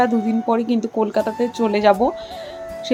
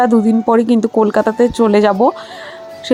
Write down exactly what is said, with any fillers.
দুদিন পরে কিন্তু কলকাতাতে চলে যাব।